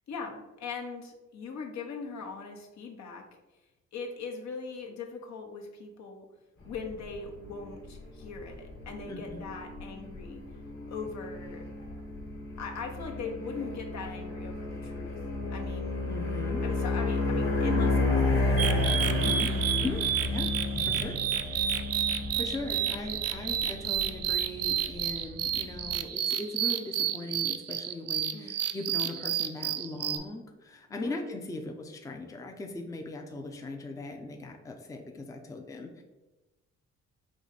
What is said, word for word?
Yeah, and you were giving her honest feedback. It is really difficult with people when they won't hear it and they get Mhm. that angry over I I feel like they wouldn't get that angry over the truth. I mean I'm Mhm. so I mean I mean, unless it was like Mhm. Mhm. Yeah, for sure. For sure. I I I totally agree, and, you know, it's it's really disappointing, especially when Mhm. you've known a person that long. I mean, I Mhm. can see if it was a stranger. I can see if maybe I told a stranger that and they got upset because I told them